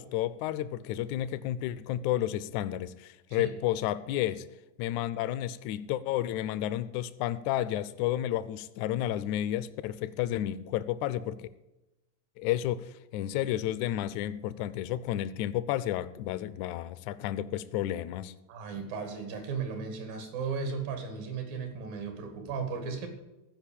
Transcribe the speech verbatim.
gustó, parce, porque eso tiene que cumplir con todos los estándares. Sí. Reposapiés, me mandaron escritorio, me mandaron dos pantallas, todo me lo ajustaron a las medidas perfectas de mi cuerpo, parce, porque eso, en serio, eso es demasiado importante. Eso con el tiempo, parce, va, va, va sacando pues problemas. Ay, parce, ya que me lo mencionas todo eso, parce, a mí sí me tiene como medio preocupado, porque es que